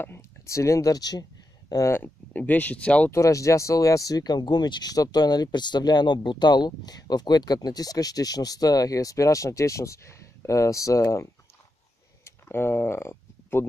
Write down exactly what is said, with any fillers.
цилиндърче. Беше цялото ръждясало и аз викам гумички, защото той, нали, представлява едно бутало, в което като натискаш течността, спирачна течност са под